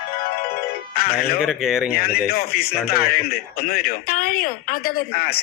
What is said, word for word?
ഭയങ്കര കെയറിംഗ് ആണ്. ഓഫീസിന് താഴെ ഉണ്ട്, ഒന്ന് വരുമോ? താഴെയോ? അതാ വരുന്നു.